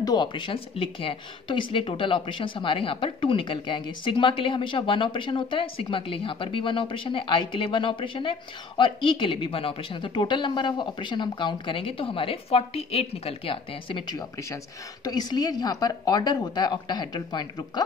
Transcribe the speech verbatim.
दो ऑपरेशंस लिखे हैं, तो इसलिए टोटल ऑपरेशंस हमारे यहाँ पर टू निकल के आएंगे। सिग्मा के लिए हमेशा वन ऑपरेशन होता है, सिग्मा के लिए यहाँ पर भी वन ऑपरेशन है, आई के लिए वन ऑपरेशन है और ई के लिए भी वन ऑपरेशन है। तो टोटल नंबर ऑफ ऑपरेशन हम काउंट करेंगे तो हमारे फोर्टी एट निकल के आते हैं सिमेट्री ऑपरेशंस। तो इसलिए यहाँ पर ऑर्डर होता है ऑक्टाहेड्रल पॉइंट ग्रुप का